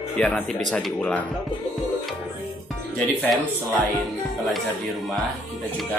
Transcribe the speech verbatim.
biar nanti bisa diulang. Jadi fam, selain belajar di rumah, kita juga